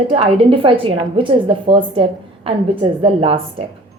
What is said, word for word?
to identify ചെയ്യണം which is the first step and which is the last step.